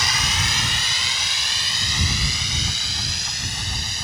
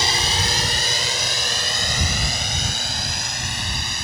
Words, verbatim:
(no speech)